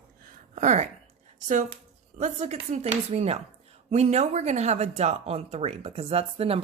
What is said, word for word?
All right, so let's look at some things we know. We know we're going to have a dot on three because that's the number